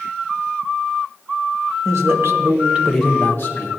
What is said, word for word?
His lips moved, but he did not speak.